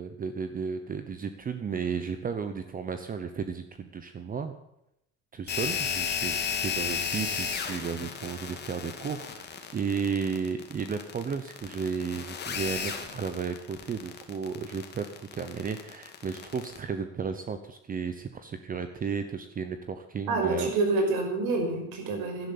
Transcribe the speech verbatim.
de- de- de- de- des études, mais j'ai pas vraiment des formations. J'ai fait des études de chez moi, tout seul. Je suis inscrit dans le site et puis bah, j'ai commencé à faire des cours. Et, et le problème, c'est que j'ai j'ai un autre travail à côté, du coup, je vais pas tout terminer. Mais je trouve que c'est très intéressant tout ce qui est cybersécurité, tout ce qui est networking. Ah, bah, euh, tu devrais terminer. Tu devrais